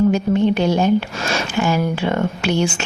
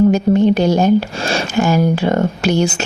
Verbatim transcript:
with me till end, and uh, please